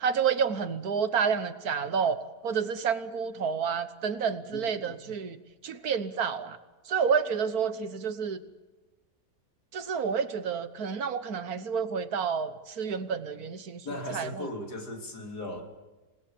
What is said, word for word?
它就会用很多大量的假肉或者是香菇头啊等等之类的去去变造啦。所以我会觉得说，其实就是就是我会觉得可能那我可能还是会回到吃原本的原型蔬那还菜，或是不如就是吃肉。